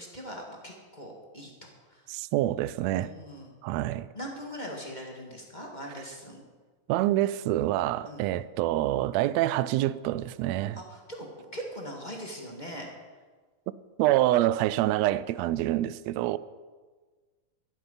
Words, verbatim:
しては、やっぱ結構いいと。そうですね。うん。はい。何分ぐらい教えられるんですか？ワンレッスン。ワンレッスンは、うん。えっと、だいたいはちじゅっぷんですね。あ、でも結構長いですよね。もう最初は長いって感じるんですけど、